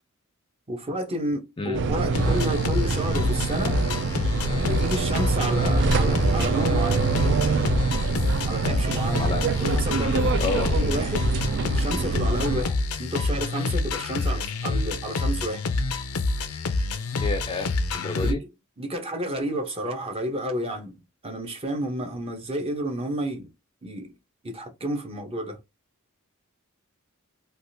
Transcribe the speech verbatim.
وفي وقت م... امم وفي وقت كل كل شهر في السنة بتيجي الشمس على على على نوع معين، على كبش معين. على بنكسب ضربة على اه أول واحد، الشمس تبقى على أول واحد. انت في شهر خمسة تبقى الشمس على على, على خمس واحد. يا الدرجة دي دي. دي كانت حاجة غريبة بصراحة، غريبة قوي يعني. أنا مش فاهم هما هما ازاي قدروا إن هما ي... ي... يتحكموا في الموضوع ده.